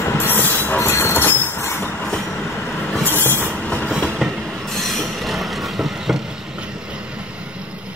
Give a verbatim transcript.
(no speech)